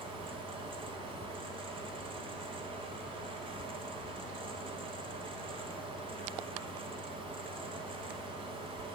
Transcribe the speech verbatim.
(no speech)